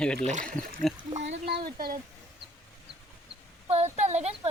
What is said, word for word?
भेटलंय. लगेच